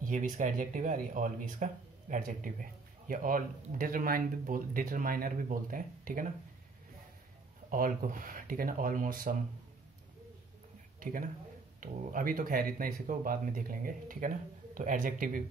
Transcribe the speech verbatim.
ये भी इसका एडजेक्टिव है और ये ऑल भी इसका एडजेक्टिव है। या ऑल डिटरमाइन भी बोल डिटरमाइनर भी बोलते हैं, ठीक है ना, ऑल को, ठीक है ना, ऑलमोस्ट सम, ठीक है ना। तो अभी तो खैर इतना ही सीखो, बाद में देख लेंगे, ठीक है ना। तो एडजेक्टिव